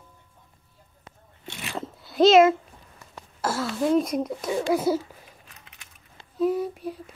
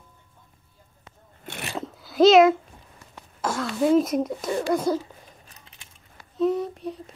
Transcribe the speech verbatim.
Here. Oh, let me change it to the rhythm. Yep, yep.